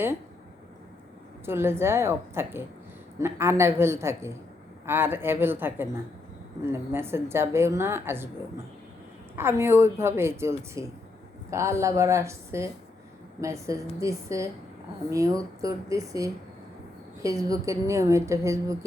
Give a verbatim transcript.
চলে যায়, অফ থাকে, না আনঅ্যাভেল থাকে, আর অ্যাভেল থাকে না, মানে মেসেজ যাবেও না আসবেও না। আমি ওইভাবেই চলছি। কাল আবার আসছে, মেসেজ দিছে, আমিও উত্তর দিছি। ফেসবুকের নিয়ম এটা। ফেসবুকে